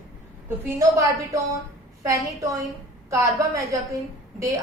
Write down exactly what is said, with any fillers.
तो phenobarbital, phenytoin, carbamazepine, they